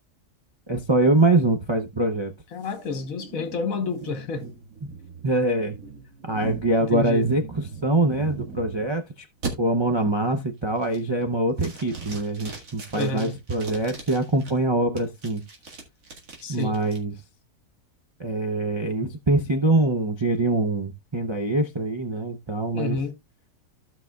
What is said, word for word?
É só eu e mais um que faz o projeto. Caraca, as duas perguntas eram uma dupla. É, aí agora a Entendi. execução, né, do projeto, tipo, pôr a mão na massa e tal, aí já é uma outra equipe, né? A gente faz Aham, vários projetos e acompanha a obra assim, sim. mas é, isso tem sido um dinheirinho, um renda extra aí, né, e tal, mas Uhum.